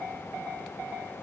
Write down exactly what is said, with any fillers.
(no speech)